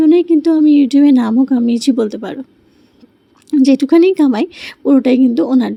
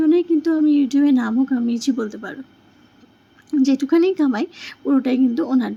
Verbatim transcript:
জন্যই কিন্তু আমি ইউটিউবে নামও কামিয়েছি বলতে পারো। যেটুখানি কামাই পুরোটাই কিন্তু ওনার